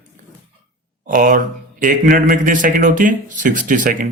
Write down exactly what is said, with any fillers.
और एक मिनट में कितने सेकंड होती है? Sixty second.